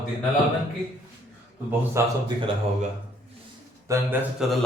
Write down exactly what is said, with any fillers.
देखना लाल रंग की तो बहुत साफ साफ दिख रहा होगा।